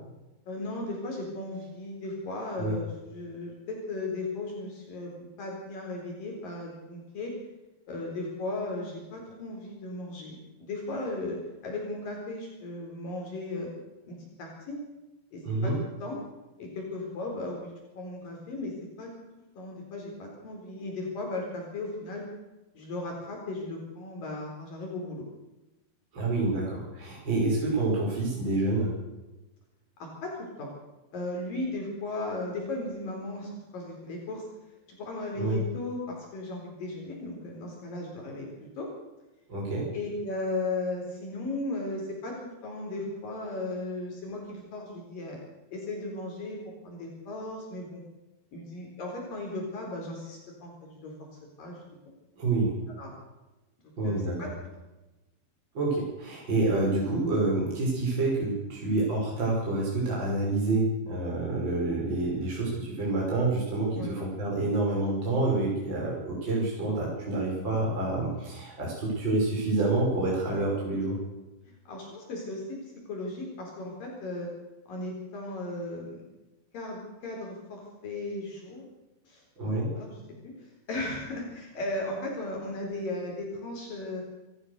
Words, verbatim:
Heu, non, des fois j'ai pas envie, des fois, Ouais. heu, je peut-être, heu, des fois où je me suis, heu, pas bien réveillée par les pompiers, heu, des fois, heu, j'ai pas trop envie de manger. Des fois, heu, avec mon café, je peux manger, heu, une petite tartine et c'est Mmh pas mh. tout le temps et quelquefois, bah, oui, je prends mon café, mais c'est pas tout le temps. Des fois, j'ai pas trop envie et des fois, bah, le café au final, je le rattrape et je le prends, bah, quand j'arrive au boulot. Ah oui, d'accord et est-ce que ton ton fils déjeune? Alors pas tout le temps. Heu, lui des fois, heu, des fois il me dit: «Maman», surtout quand je lui fais les courses: «Tu pourras me réveiller Oui. tôt parce que j'ai envie de déjeuner», donc heu, dans ce cas-là, je le réveille plus tôt OK. et heu, sinon, heu, c'est pas tout le temps. Des fois, heu, c'est moi qui le force. Je lui dis: «Heu, essaye de manger pour prendre des forces», mais bon, il me dit en fait, quand il veut pas, bah, j'insiste pas, en fait, je le force pas. Je dis: «Bon, Oui. c'est pas grave», donc heu, Oui, c'est pas d'accord. tout le temps. OK et heu, du coup, hem, qu'est-ce qui fait que tu es en retard, toi? Est-ce que tu as analysé, heu, le le les les choses que tu fais le matin, justement, qui te Oui. font perdre énormément de temps et q heu, auxquelles, justement, tu as tu n'arrives pas à, mmh, à structurer suffisamment pour être à l'heure tous les jours? Alors je pense que c'est aussi psychologique parce qu'en fait, heu, en étant, hem, card cadre forfait jour ou Ouais. heure, je sais plus. Heu, en fait, heu, on a des, heu, des tranches, heu